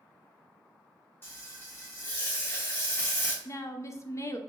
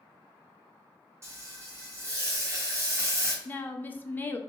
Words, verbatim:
Now, Miss May